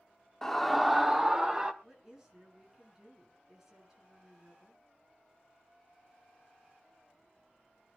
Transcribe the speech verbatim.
What is there we can do? They said to one another.